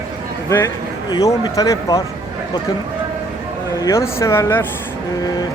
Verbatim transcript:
ve yoğun bir talep var. Bakın yarış severler